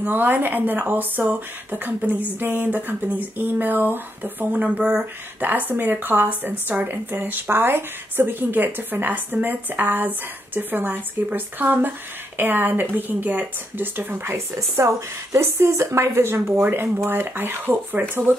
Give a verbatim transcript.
on, and then also the company's name, the company's email, the phone number, the estimated cost, and start and finish by, so we can get different estimates as different landscapers come, and we can get just different prices. So this is my vision board and what I hope for it to look